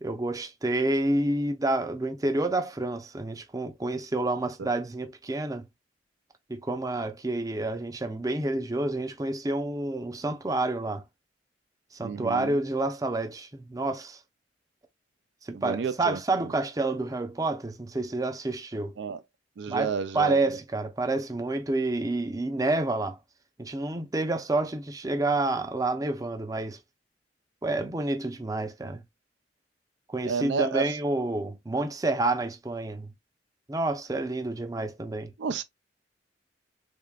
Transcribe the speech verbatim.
Eu gostei da do interior da França, a gente con conheceu lá uma cidadezinha pequena, e como aqui a gente é bem religioso, a gente conheceu um um santuário lá, Uhum. Santuário de La Salette. Nossa, você pare sabe Bonito? sabe o castelo do Harry Potter? Não sei se você já assistiu, Hã, mas já, já. parece, cara, parece muito e e e neva lá. A gente não teve a sorte de chegar lá nevando, mas é bonito demais, cara. É, Conheci né, também acho o Monte Serrat na Espanha. Nossa, é lindo demais também. Nossa.